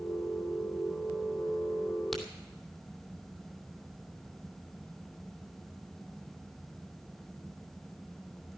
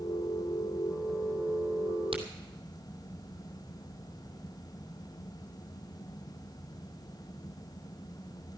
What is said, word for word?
(no speech)